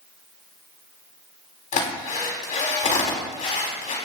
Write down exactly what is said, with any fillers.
(no speech)